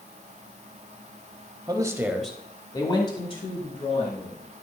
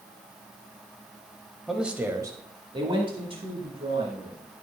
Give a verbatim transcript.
From the stairs, they went into the drawing room.